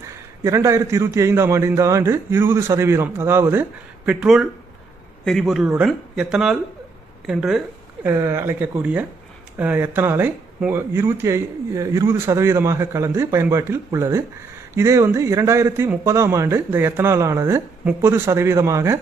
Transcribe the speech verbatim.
இரண்டாயிரத்தி இருபத்தி ஐந்தாம் ஆண்டு இந்த ஆண்டு இருபது சதவீதம், அதாவது பெட்ரோல் எரிபொருளுடன் எத்தனால் என்று அழைக்கக்கூடிய எத்தனாலை இருபத்தி ஐ இருபது சதவீதமாக கலந்து பயன்பாட்டில் உள்ளது. இதே வந்து இரண்டாயிரத்தி முப்பதாம் ஆண்டு இந்த எத்தனால் ஆனது முப்பது சதவீதமாக